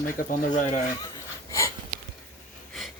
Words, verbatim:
Makeup on the right eye.